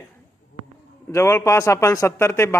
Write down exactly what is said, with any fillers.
जवळपास आपण सत्तर ते